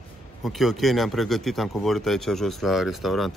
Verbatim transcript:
Ok, ok, ne-am pregătit, am coborât aici jos la restaurant.